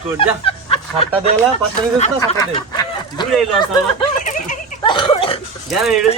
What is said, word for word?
যা সাতটা দেলা পাঁচটা দিস না সাতটা দে দূরে লস আমার জানেন